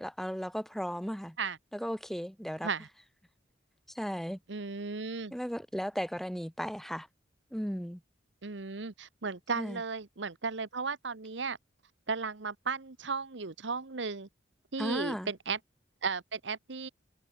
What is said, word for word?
เรา เอา เราก็พร้อมอะค่ะ ค่ะ เราก็โอเค เดี๋ยวรคับ ่ะ ใช่ อืม น่าจะแล้วแต่กรณีไปอะค่ะ อืม อืม เหมือนกใชันเล่ ย เหมือนกันเลย เพราะว่าตอนเนี้ยกำลังมาปั้นช่องอยู่ช่องหนึ่ง ที่อเป็า นแอป เอ่อ เป็นแอปที่